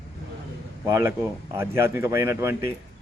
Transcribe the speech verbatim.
వాళ్లకు ఆధ్యాత్మికమైనటువంటి